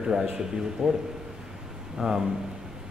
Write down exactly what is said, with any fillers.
should be reported. Um,